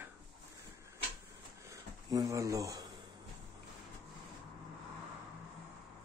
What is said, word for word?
Muévalo.